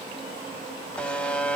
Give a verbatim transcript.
(no speech)